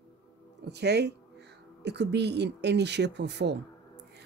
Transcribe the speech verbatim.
Okay, it could be in any shape or form.